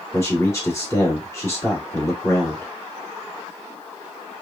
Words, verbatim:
When she reached its stem, she stopped and looked round.